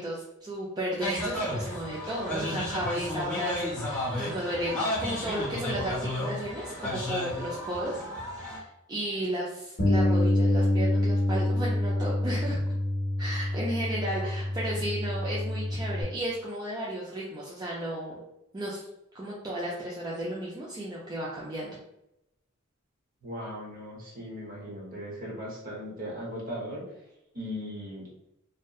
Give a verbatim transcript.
súper densos, pues como de todo, ¿no? La cabeza, brazos, me duele mucho lo que son las articulaciones, como por los codos, y las, las rodillas, las piernas, la espalda, bueno, no todo, en general, pero sí, no, es muy chévere, y es como de varios ritmos, o sea, no, no es como todas las tres horas de lo mismo, sino que va cambiando. Wow, no, sí, me imagino, debe ser bastante agotador y